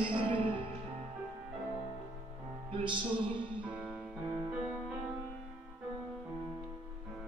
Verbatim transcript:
el sol.